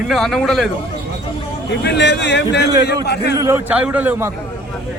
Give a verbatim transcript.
అన్నం కూడా లేదు, టిఫిన్ లేదు, ఏం లేదు, నీళ్లు లేవు, చాయ్ కూడా లేవు మాకు.